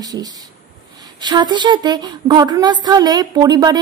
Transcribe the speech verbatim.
সাথে সাথে ঘটনাস্থলে পরিবারের